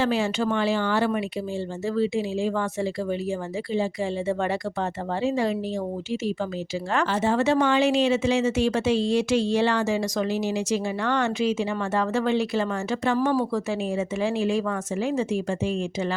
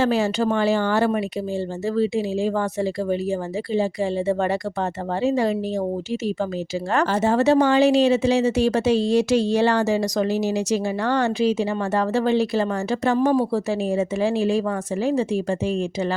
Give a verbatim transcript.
அன்று மாலை ஆறு மணிக்கு மேல் வந்து வீட்டு நிலைவாசலுக்கு வெளியே வந்து கிழக்கு அல்லது வடக்கு பார்த்தவாறு இந்த எண்ணெயை ஊற்றி தீபம் ஏற்றுங்க. அதாவது மாலை நேரத்துல இந்த தீபத்தை ஏற்ற இயலாதுன்னு சொல்லி நினைச்சீங்கன்னா அன்றைய தினம் அதாவது வெள்ளிக்கிழமை அன்று பிரம்ம முகூர்த்த நேரத்துல நிலைவாசல இந்த தீபத்தை ஏற்றலாம்.